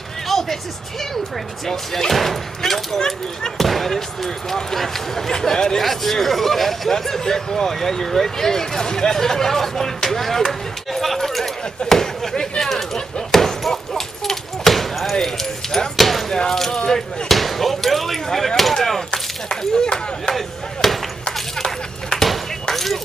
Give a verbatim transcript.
Oh, this is tin primitive. No, yeah, you, you don't go in. That is through. That is that's through. True. That, that's a brick wall. Yeah, you're right there. There you go. That's what else wanted to grab. Break it down. Nice. That's going down. The whole building's going to go down. Yes.